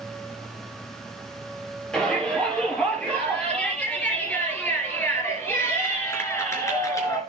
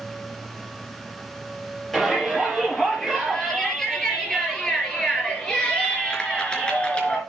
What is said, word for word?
(no speech)